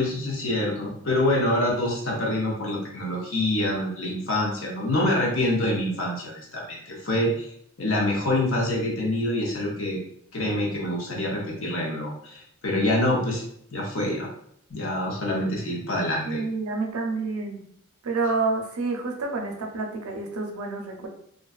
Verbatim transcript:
Eso sí es cierto. Pero bueno, ahora todo se está perdiendo por la tecnología, la infancia, ¿no? No me arrepiento de mi infancia, honestamente. Fue la mejor infancia que he tenido y es algo que, créeme, que me gustaría repetirla de nuevo. Pero ya no, pues ya fue, ya. Ya solamente seguir para adelante. Sí, a mí también. Pero sí, justo con esta plática y estos buenos recuerdos.